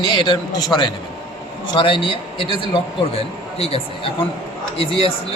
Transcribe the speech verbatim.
নিয়ে এটা একটু সরাই নেবেন, সরাই নিয়ে এটা যে লক করবেন, ঠিক আছে। এখন ইজি আসলে